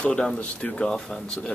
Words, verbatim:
slow down this Duke offense. It